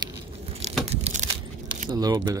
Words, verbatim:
It's a little bit